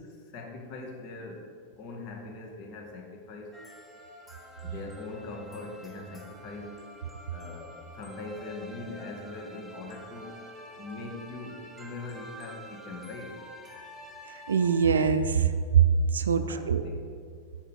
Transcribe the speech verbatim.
sacrificed their own happiness, they have sacrificed their own comfort, they have sacrificed uh, sometimes their need as well in order to make you whomever you have become, right? Yes, so So what do you true. think?